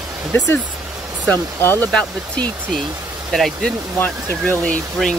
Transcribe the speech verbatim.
This is some All About the T T that I didn't want to really bring